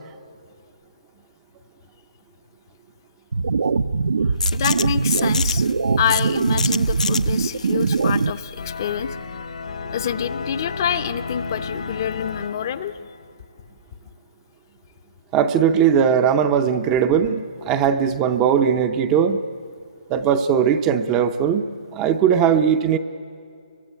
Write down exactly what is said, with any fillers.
That makes sense. I imagine the food is a huge part of the experience, isn't it? Did you try anything particularly memorable? Absolutely, the ramen was incredible. I had this one bowl in a keto that was so rich and flavorful. I could have eaten it.